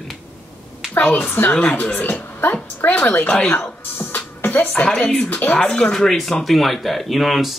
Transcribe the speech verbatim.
Writing's not really that good. easy, but Grammarly can like, help. This sentence how do you, is how do you create something like that? You know what I'm saying?